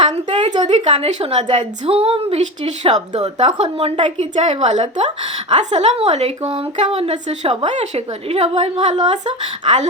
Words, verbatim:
ভাঙতেই যদি কানে শোনা যায় ঝুম বৃষ্টির শব্দ, তখন মনটা কি চায় বলো তো? আসসালামু আলাইকুম, কেমন আছো সবাই? আশা করি সবাই ভালো আছো। আলহামদুলিল্লাহ